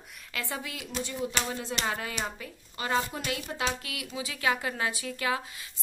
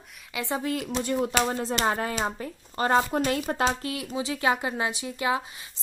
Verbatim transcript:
ऐसा भी मुझे होता हुआ नज़र आ रहा है यहाँ पे। और आपको नहीं पता कि मुझे क्या करना चाहिए, क्या